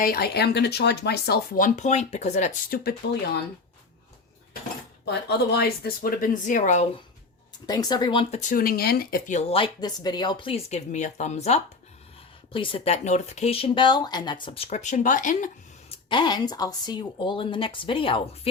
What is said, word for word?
I am going to charge myself one point because of that stupid bullion. But otherwise, this would have been zero. Thanks, everyone, for tuning in. If you like this video, please give me a thumbs up. Please hit that notification bell and that subscription button. And I'll see you all in the next video.